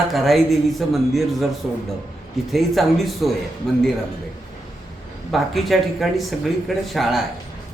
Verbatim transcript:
कराई देवीचं मंदिर जर सोडलं, तिथेही चांगलीच सोय आहे मंदिरामध्ये, बाकीच्या ठिकाणी सगळीकडे शाळा आहे.